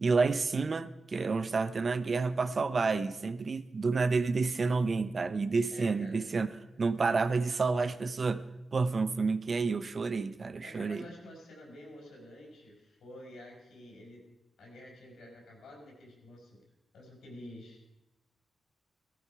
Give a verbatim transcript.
ir lá em cima, que é onde estava tendo a guerra, pra salvar. E sempre do nada ele descendo alguém, cara. E descendo, e É, descendo. Não parava de salvar as pessoas. Pô, foi um filme que aí eu chorei, cara. Eu é, mas eu chorei. acho que uma cena bem emocionante foi a que ele, a guerra tinha acabado, né? Que eles lançam, lançam aqueles